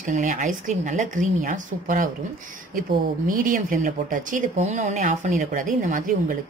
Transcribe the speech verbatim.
Ice cream நல்லா க்ரீமியாக சூப்பராக வரும். இப்போது மீடியம் ஃப்ளேமில் போட்டாச்சு. இது பொங்கின உடனே ஆஃப் பண்ணிடக்கூடாது. இந்த மாதிரி உங்களுக்கு